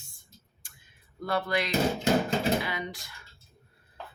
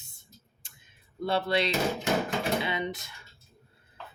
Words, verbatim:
lovely and